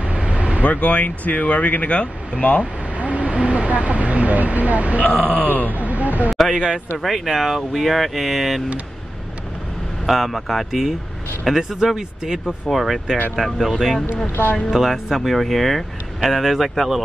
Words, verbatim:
We're going to, where are we gonna go? The mall? Oh! Alright you guys, so right now we are in uh, Makati. And this is where we stayed before, right there at that building. The last time we were here. And then there's like that little